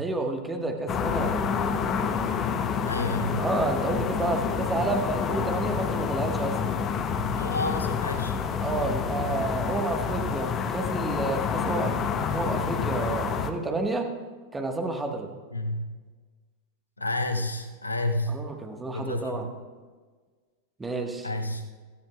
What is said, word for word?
ايوه قول كده كاس امم اه انت قلت كاس عالم كاس عالم في ألفين وثمانية مصر ما طلعتش اصلا. اه يبقى امم افريقيا كاس ال كاس امم امم افريقيا ألفين وثمانية كان عصام الحضري. مم. عاش عاش اه كان عصام الحضري طبعا. ماشي. عاش.